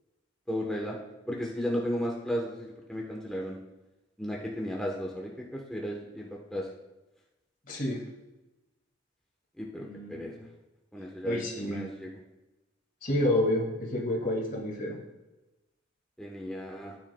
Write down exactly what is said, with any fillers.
todo rela, porque es que ya no tengo más clases, y porque me cancelaron una que tenía a las dos, ahorita que estuviera yendo a clase. Sí. Y pero qué pereza, con eso ya Uy, sí. una vez llego. Sí, obvio, ese hueco ahí está muy feo. Tenía